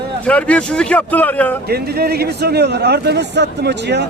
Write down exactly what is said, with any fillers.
Terbiyesizlik yaptılar ya. Kendileri gibi sanıyorlar. Arda nasıl sattı maçı ya?